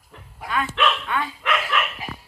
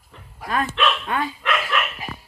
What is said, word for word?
Ai, ai.